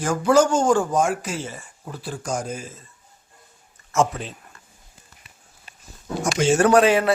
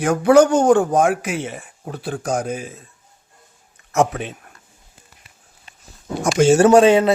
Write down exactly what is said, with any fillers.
எவ்வளவு ஒரு வாழ்க்கைய கொடுத்துருக்காரு அப்படின்னு. அப்ப எதிர்மறை என்ன?